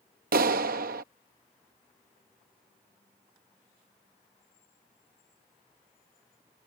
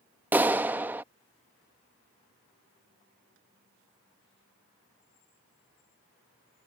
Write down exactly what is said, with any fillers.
(no speech)